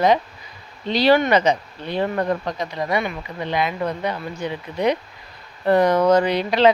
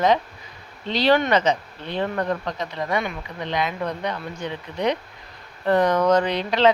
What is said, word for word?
Leon நகர் Leon நகர் பக்கத்தில் தான் நமக்கு இந்த லேண்ட் வந்து அமைஞ்சிருக்குது. ஒரு இன்டர்லாக்